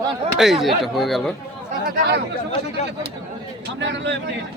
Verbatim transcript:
এই যে এটা হয়ে গেল।